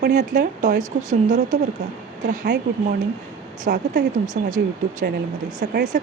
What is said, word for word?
पण ह्यातलं टॉयज खूप सुंदर होतं बरं का. तर हाय गुड मॉर्निंग, स्वागत आहे तुमचं माझ्या यूट्यूब चॅनलमध्ये. सकाळी सकाळी